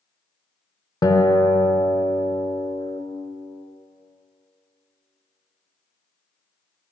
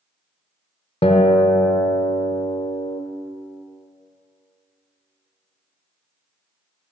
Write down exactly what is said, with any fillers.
(no speech)